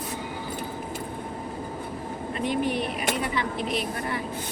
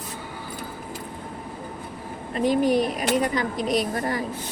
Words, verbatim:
อันนี้มีอันนี้ถ้าทำกินเองก็ได้